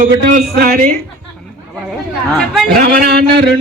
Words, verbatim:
ఒకటోసారి రమణ అన్న